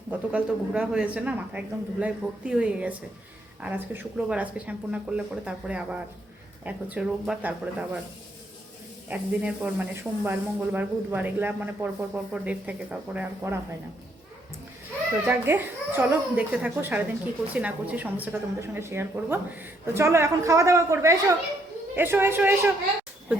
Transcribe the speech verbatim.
গতকাল তো ঘোরা হয়েছে না, মাথা একদম ধুলায় ভর্তি হয়ে গেছে। আর আজকে শুক্রবার, আজকে শ্যাম্পু না করলে পরে তারপরে আবার এক হচ্ছে রোববার, তারপরে তো আবার একদিনের পর মানে সোমবার, মঙ্গলবার, বুধবার এগুলা মানে পরপর পরপর ডেট থাকে, তারপরে আর করা হয় না। তো যাকে চলো দেখতে থাকো সারাদিন কী করছি না করছি সমস্যাটা তোমাদের সঙ্গে শেয়ার করবো। তো চলো এখন খাওয়া দাওয়া করবে, এসো এসো এসো এসো। তো